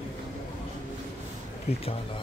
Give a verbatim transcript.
Puis quand là.